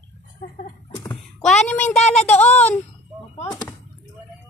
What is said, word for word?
Kuhanin mo yung dala doon. Opo.